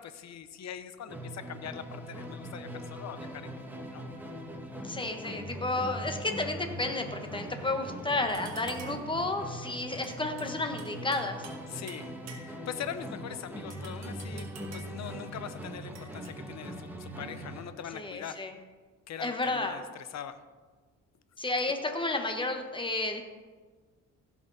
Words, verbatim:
pues sí, sí, ahí es cuando empieza a cambiar la parte de me gusta viajar solo a viajar en grupo, ¿no? Sí, sí, tipo, es que también depende, porque también te puede gustar andar en grupo si es con las personas indicadas. Sí, pues eran mis mejores amigos, pero aún así, pues no, nunca vas a tener la importancia que tiene su, su pareja, ¿no? No te van a sí, cuidar, sí. que era es lo que verdad. me estresaba. Sí, ahí está como la mayor... Eh,